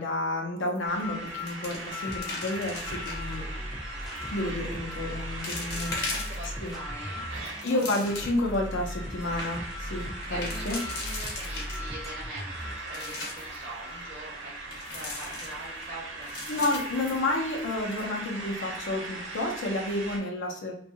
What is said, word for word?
da, da un anno, perché mi porta sempre più progressi, quindi devo vedere un po'. Io vado cinque volte alla settimana, sì, parecchio. No, non ho mai uh, giornate in cui faccio tutto, ce le avevo nella